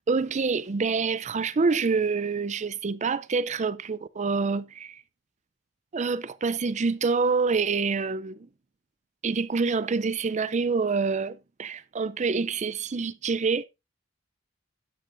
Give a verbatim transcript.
Ok, ben franchement, je je sais pas, peut-être pour euh, euh, pour passer du temps et euh, et découvrir un peu des scénarios euh, un peu excessifs, je dirais.